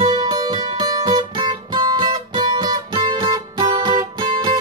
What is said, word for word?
(no speech)